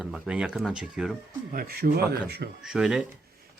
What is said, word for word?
Bak ben yakından çekiyorum. Bak şu var Bakın, ya şu. Şöyle